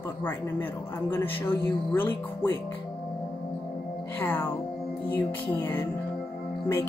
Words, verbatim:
but right in the middle. I'm going to show you really quick how you can make